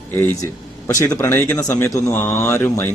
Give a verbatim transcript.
Age. പക്ഷെ ഇത് പ്രണയിക്കുന്ന സമയത്തൊന്നും ആരും